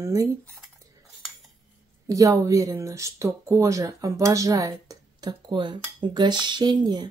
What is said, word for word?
Я уверена, что кожа обожает такое угощение.